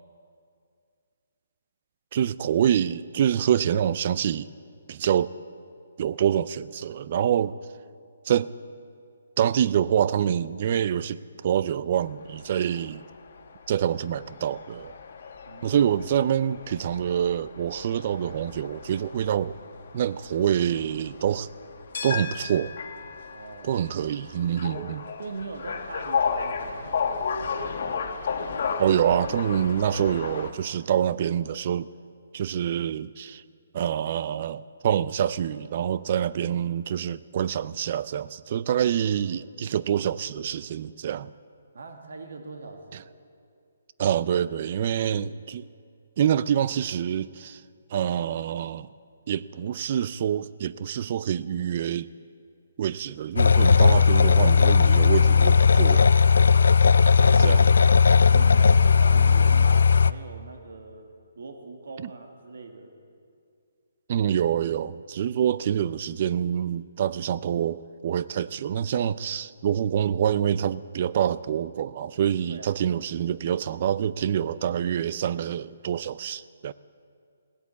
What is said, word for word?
就是口味，就是喝起来那种香气比较有多种选择。然后在当地的话，他们因为有些葡萄酒的话，你在在台湾是买不到的。那所以我在那边品尝的，我喝到的红酒，我觉得味道那个口味都很都很不错，都很可以。嗯嗯嗯。哦，有啊，他们那时候有就是到那边的时候，就是呃放我们下去，然后在那边就是观赏一下这样子，就是大概一个多小时的时间这样。啊，才一个多小时。啊，对对，因为就因为那个地方其实呃也不是说也不是说可以预约位置的，因为你到那边的话，你会你的位置就不坐这样。嗯，有有，只是说停留的时间大致上都不会太久。那像罗浮宫的话，因为它比较大的博物馆嘛，所以它停留时间就比较长，它就停留了大概约三个多小时这样。